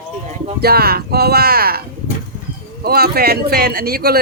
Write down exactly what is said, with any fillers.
จ้าเพราะว่าเพราะว่าแฟนแฟนอันนี้ก็เลย